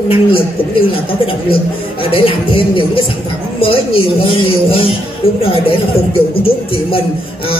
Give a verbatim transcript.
năng lực cũng như là có cái động lực để làm thêm những cái sản phẩm mới nhiều hơn nhiều hơn, đúng rồi, để mà phục vụ của chú anh chị mình. À,